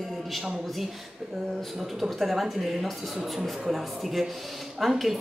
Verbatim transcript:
diciamo così, eh, soprattutto portate avanti nelle nostre istituzioni scolastiche. Anche il